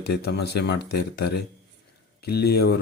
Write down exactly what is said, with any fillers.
ತಮಾಷೆ ಮಾಡ್ತಾ ಇರ್ತಾರೆ. ಕಿಲ್ಲಿಯವರು